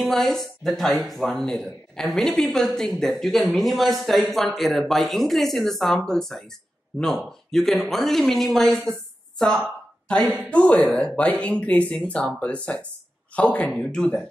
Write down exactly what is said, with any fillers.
minimize the type one error. And many people think that you can minimize type one error by increasing the sample size. No, you can only minimize the type two error by increasing sample size. How can you do that?